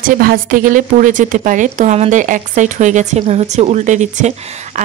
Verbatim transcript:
ভাজতে গেলে পুড়ে যেতে পারে। তো আমাদের এক সাইড হয়ে গেছে, এবার হচ্ছে উল্টে দিচ্ছে।